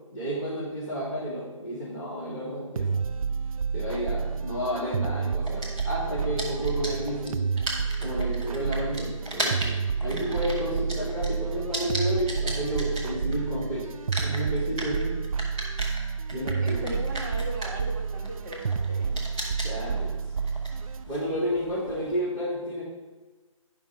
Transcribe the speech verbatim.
Y ahí cuando empieza a bajar y, y dicen, no, y luego empieza, te va a ir a, no va a valer nada, o sea, hasta que ocurre una crisis como la que ocurrió en la pandemia. Ahí se puede consultar casi todos los valores, hacerlo coincidir con fecha. Es un ejercicio bueno, Lorena, ¿y cuánto de qué planes tienes?